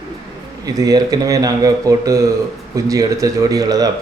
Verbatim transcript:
இது ஏற்கனவே நாங்கள் போட்டு குஞ்சு எடுத்த ஜோடிகளை தான்